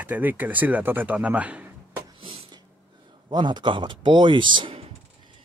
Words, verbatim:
lähtee liikkeelle sillä, että otetaan nämä vanhat kahvat pois.